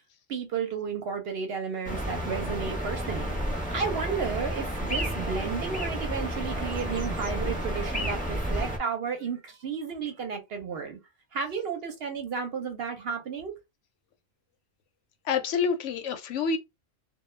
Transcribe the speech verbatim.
people to incorporate elements that resonate personally. I wonder if this blending might eventually create new hybrid tradition that reflect our increasingly connected world. Have you noticed any examples of that happening? Absolutely. A few